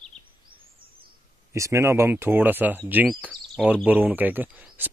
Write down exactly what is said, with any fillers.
इसमें ना अब हम थोड़ा सा जिंक और बोरोन का एक